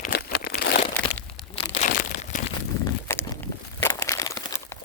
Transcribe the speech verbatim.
(no speech)